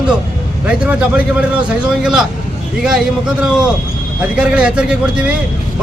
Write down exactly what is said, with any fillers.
ರೈತರ ಮೇಲೆ ದಬ್ಬಾಳಿಕೆ ಮಾಡಿದ್ರೆ ನಾವು ಸಹಿಸೋಂಗಿಲ್ಲ. ಈಗ ಈ ಮುಖಾಂತರ ನಾವು ಅಧಿಕಾರಿಗಳಿಗೆ ಎಚ್ಚರಿಕೆ ಕೊಡ್ತೀವಿ.